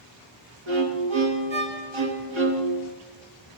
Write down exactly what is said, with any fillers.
(no speech)